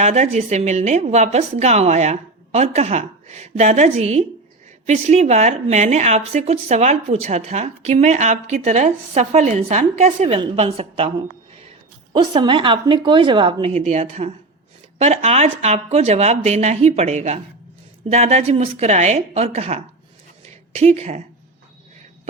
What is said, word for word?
दादाजी से मिलने वापस गांव आया और कहा, दादाजी, पिछली बार मैंने आपसे कुछ सवाल पूछा था कि मैं आपकी तरह सफल इंसान कैसे बन, बन सकता हूँ। उस समय आपने कोई जवाब नहीं दिया था, पर आज आपको जवाब देना ही पड़ेगा। दादाजी मुस्कुराए और कहा, ठीक है,